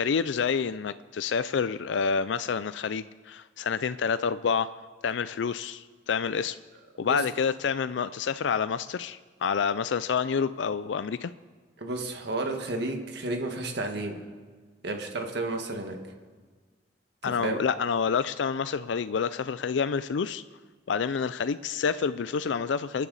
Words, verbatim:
كارير زي انك تسافر آه، مثلا الخليج سنتين تلاتة اربعة، تعمل فلوس، تعمل اسم، وبعد بص كده تعمل م- تسافر على ماستر، على مثلا سواء يوروب او امريكا. بص حوار الخليج، خليج ما فيهاش تعليم، يعني مش هتعرف تعمل ماستر هناك. انت انا فاهم؟ لا، انا ما بقولكش تعمل ماستر في الخليج، بقولك سافر الخليج اعمل فلوس، وبعدين من الخليج سافر بالفلوس اللي عملتها في الخليج